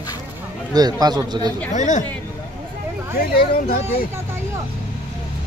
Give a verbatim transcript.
对，पाँच वर्ष के